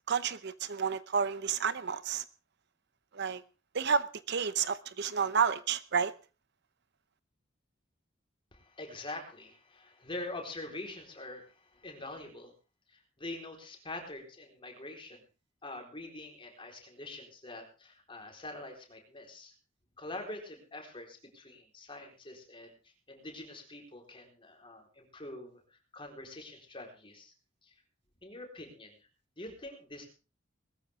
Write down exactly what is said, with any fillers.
contribute to monitoring these animals? Like, they have decades of traditional knowledge, right? Exactly. Their observations are invaluable. They notice patterns in migration, uh, breeding, and ice conditions that uh, satellites might miss. Collaborative efforts between scientists and indigenous people can um, improve conversation strategies. In your opinion, do you think this